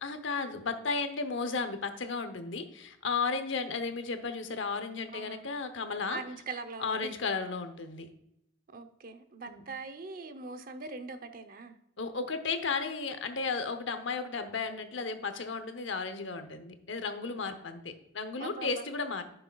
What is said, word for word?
అహా! కాదు. బత్తాయి అంటే మోజాంబి పచ్చగా ఉంటుంది. ఆరెంజ్ అన్ అదే మీరు చెప్పారు చూసారా? ఆరెంజ్ అంటే ఆ! గనక కమల. ఆరెంజ్ కలర్‌లో ఉంటది. ఆరెంజ్ కలర్‌లో ఉంటుంది. ఓకే. హ్మ్. బత్తాయి, మూసంబి రెండు ఒకటేనా? ఒ ఒకటే కానీ అంటే ఒకటి అమ్మాయి, ఒకటి అబ్బాయి అన్నట్లు అదేమో పచ్చగా ఉంటుంది. ఇది ఆరెంజ్‌గా ఉంటుంది. ఇది రంగులు మార్పు అంతే. రంగులు, టేస్ట్ అబ్బబ్బా! కూడా మార్పు.